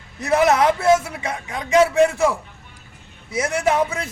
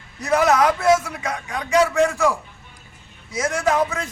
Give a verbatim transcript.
ఇవాళ ఆపరేషన్ ఖర్గార్ పేరుతో ఏదైతే ఆపరేషన్